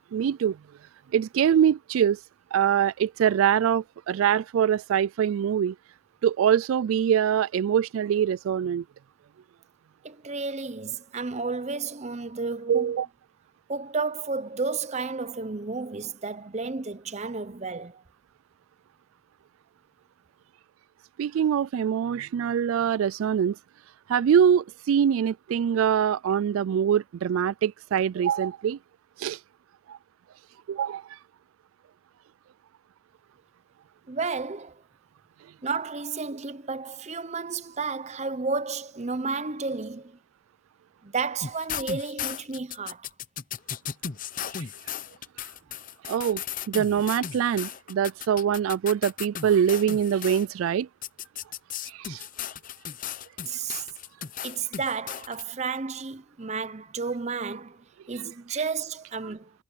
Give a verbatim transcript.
Me too. It gave me chills. Uh, it's a rare of rare for a sci-fi movie to also be uh, emotionally resonant. It really is. I'm always on the hook, hooked out for those kind of a movies that blend the genre well. Speaking of emotional uh, resonance, have you seen anything uh, on the more dramatic side recently? Well, not recently, but few months back, I watched Nomadally. That's one really hit me hard. Oh, the Nomad Land. That's the one about the people living in the veins, right? It's, it's that a Frankie McDormand is just um,